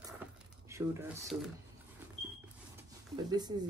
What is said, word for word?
shoulders soon. But this is